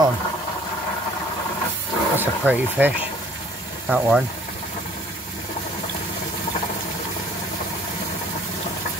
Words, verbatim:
on. That's a pretty fish, that one.